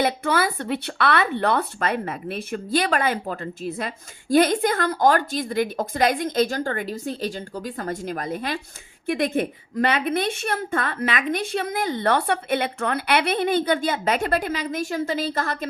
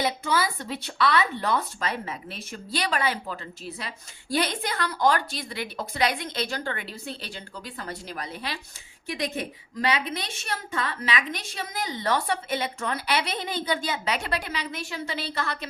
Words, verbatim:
Electrons which are lost by magnesium, ये बड़ा important चीज है। यहीं से हम और चीज ऑक्सीडाइजिंग एजेंट और रिड्यूसिंग एजेंट को भी समझने वाले हैं कि देखिए मैग्नीशियम था, मैग्नीशियम ने लॉस ऑफ इलेक्ट्रॉन एवे ही नहीं कर दिया, बैठे बैठे मैग्नीशियम तो नहीं कहा कि